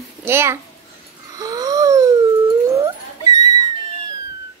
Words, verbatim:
Yeah.